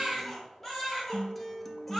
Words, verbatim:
(no speech)